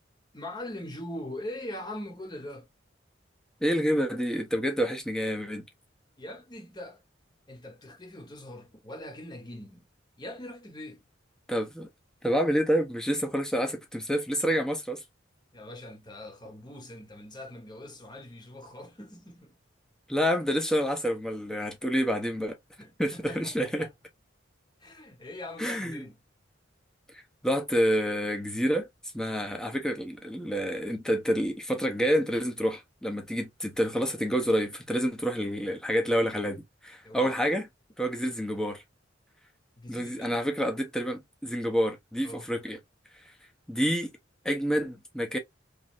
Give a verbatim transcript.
معلم جو، ايه يا عم كل ده؟ ايه الغيبة دي؟ انت بجد وحشني جامد. يا ابني انت انت بتختفي وتظهر ولا اكنك جن. يا ابني رحت فين؟ طب طب اعمل ايه؟ طيب مش لسه مخلص شهر عسل؟ كنت مسافر، لسه راجع مصر اصلا. يا باشا انت خربوس، انت من ساعه ما اتجوزت ومحدش بيشوفك خالص. لا يا عم، ده لسه شهر عسل، امال هتقول ايه بعدين بقى؟ مش فاهم. ايه يا عم رحت فين؟ رحت آه، جزيرة اسمها، على فكرة ال... ال... انت انت الفترة الجاية انت لازم تروح لما تيجي ت- انت خلاص هتتجوز قريب، فانت لازم تروح ال- الحاجات اللي هقول لك عليها دي. اول اوعى. حاجة اللي هو جزيرة زنجبار. جزيره انا على ايه؟ فكرة قضيت تقريبا، زنجبار دي في اه. افريقيا. دي اجمد مكان